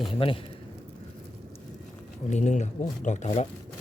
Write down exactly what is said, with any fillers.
เห็นไหมนี่โอ้ลีนึงเหรอโอ้ดอกเต่าแล้ว